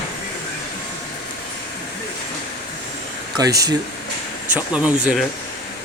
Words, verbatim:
Kayışı çatlamak üzere.